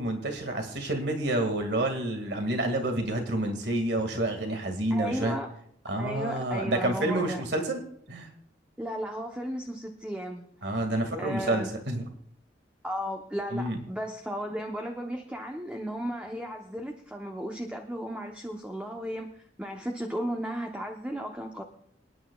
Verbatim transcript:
منتشر على السوشيال ميديا واللي هو اللي عاملين عليها بقى فيديوهات رومانسية وشوية أغاني حزينة وشوية. ايوه ايوه آه ده ايوه كان فيلم هو مش ده. مسلسل؟ لا لا، هو فيلم اسمه ست ايام. آه ده أنا فاكره آه مسلسل. اه لا لا، مم. بس فهو زي ما بقولك بقى بيحكي عن ان هما هي عزلت فما بقوش يتقابلوا، وهو ما عرفش يوصل لها، وهي ما عرفتش تقول له انها هتعزل، هو كان